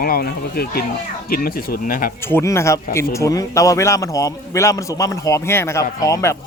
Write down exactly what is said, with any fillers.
ของเรานะครับก็คือกินกินมันสิฉุนนะครับฉุนนะครับกินฉุนแต่ว่าเวลามันหอมเวลามันสุกมากมันหอมแห้งนะครับหอมแบบ